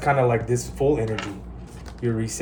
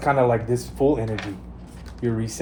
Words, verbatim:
kind of like this full energy. You're resetting.